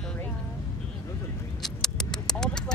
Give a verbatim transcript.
All the